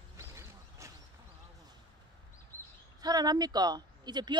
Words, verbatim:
살아납니까? 이제 비